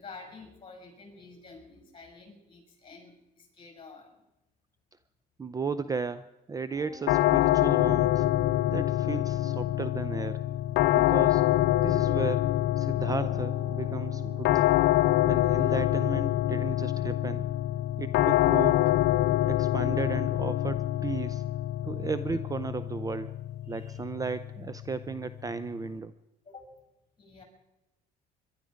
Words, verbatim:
guarding for hidden wisdom in silent peaks and Skador. Bodh Gaya radiates a spiritual warmth that feels softer than air because this is where Siddhartha becomes Buddha. And enlightenment didn't just happen, it took root, expanded, and offered peace to every corner of the world, like sunlight escaping a tiny window. Yeah.